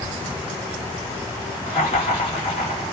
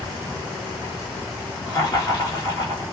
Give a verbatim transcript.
(no speech)